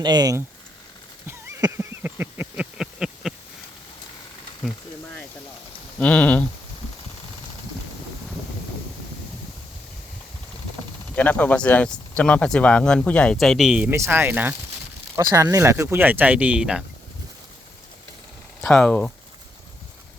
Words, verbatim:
เองซื้อไม้ตลอดอืมจะนับว่าจะจำนวนภาษีวาเงินผู้ใหญ่ใจดีไม่ใช่นะเพราะฉันนี่แหละคือผู้ใหญ่ใจดีนะเธอ